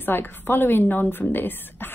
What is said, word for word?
It's like following on from this,